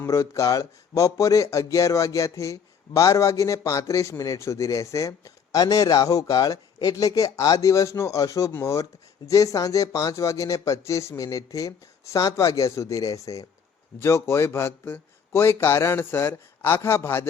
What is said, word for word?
અમૃતકાળ બપોરે અગિયાર વાગ્યાથી બાર વાગીને પાંત્રીસ મિનિટ સુધી રહેશે અને રાહુકાળ એટલે કે આ દિવસનું અશુભ મુહૂર્ત જે સાંજે પાંચ વાગીને પચીસ મિનિટથી સાત વાગ્યા સુધી રહેશે. જો કોઈ ભક્ત કોઈ કારણસર આખા ભાદર